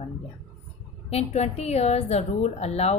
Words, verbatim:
बन गया। In twenty years, the rule allowed